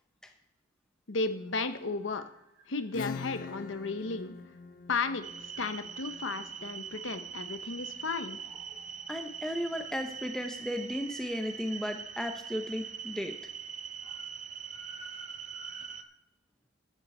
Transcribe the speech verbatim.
They bend over, hit their head on the railing, panic, stand up too fast, then pretend everything is fine. And everyone else pretends they didn't see anything but absolutely did.